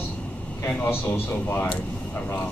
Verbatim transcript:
can also survive around